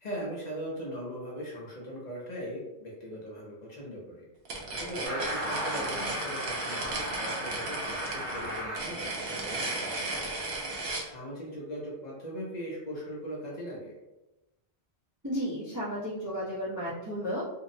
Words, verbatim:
হ্যাঁ, আমি সাধারণত নরমভাবে সংশোধন করাটাই ব্যক্তিগতভাবে পছন্দ করি। তবে বড় সিদ্ধান্ত নিলে আসলে সবসময় স্পষ্টভাবে প্রস্তুত করে নেওয়াটা দরকার বলে মনে হয়। সামাজিক যোগাযোগ মাধ্যমে কি এই কৌশলগুলো কাজে লাগে? জি, সামাজিক যোগাযোগের মাধ্যমেও